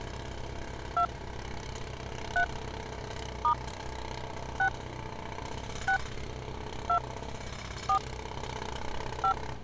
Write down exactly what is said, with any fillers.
(no speech)